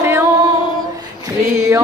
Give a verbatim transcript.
criant